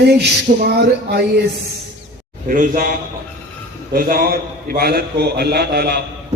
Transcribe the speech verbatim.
Ramesh Kumar I A S. रोजा रोजा और इबादत को अल्लाह ताला